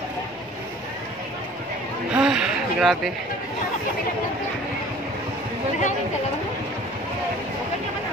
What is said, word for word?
Ah, grabe.